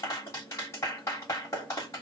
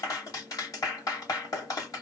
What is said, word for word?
(no speech)